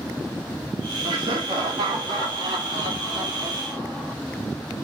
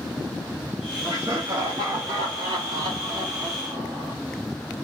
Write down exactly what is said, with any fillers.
(no speech)